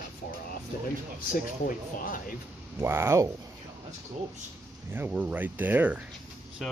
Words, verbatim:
Far off then. six point five. Wow. Yeah, that's close. Yeah, we're right there.